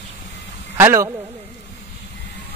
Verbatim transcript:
hello